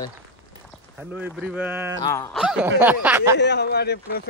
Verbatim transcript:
Hello everyone. ये हमारे professor